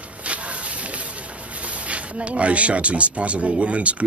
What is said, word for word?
Aishatu is part of a women's group